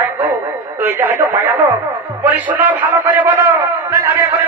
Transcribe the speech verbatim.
তুই যাই তো ভালো বলি শোনো ভালো করে বলো না আমি